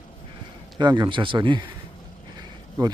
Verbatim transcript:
해양경찰서니